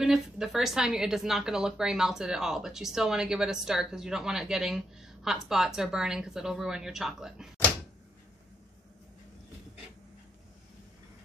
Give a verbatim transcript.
Even if the first time it is not going to look very melted at all, but you still want to give it a stir because you don't want it getting hot spots or burning because it'll ruin your chocolate.